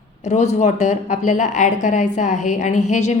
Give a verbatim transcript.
rose water आपल्याला add करायचं आहे आणि हे जे